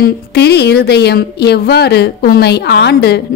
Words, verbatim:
திரு இருதயம் எவ்வாறு உம்மை ஆண்டு